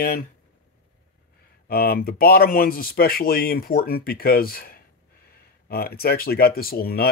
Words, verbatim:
in. Um, the bottom one's especially important because uh, it's actually got this little nut